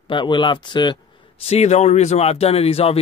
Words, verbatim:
but we'll have to see. The only reason why I've done it is obviously